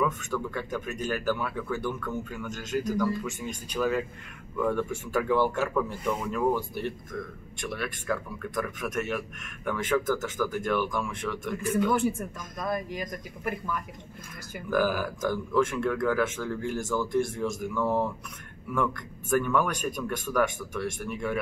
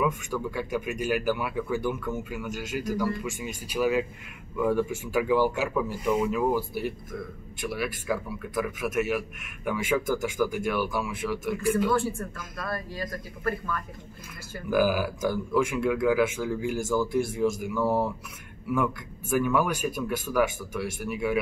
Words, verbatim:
чтобы как-то определять дома, какой дом кому принадлежит. Mm-hmm. И там, допустим, если человек, допустим, торговал карпами, то у него вот стоит человек с карпом, который продает. Там еще кто-то что-то делал, там еще... Допустим, ножницы там, да, и это типа парикмахер, например. Да, там очень говорят, что любили золотые звезды, но, но занималось этим государство, то есть они говорят,